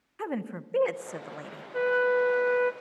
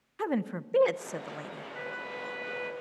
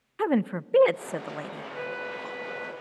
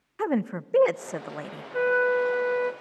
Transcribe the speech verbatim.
Heaven forbid, said the lady.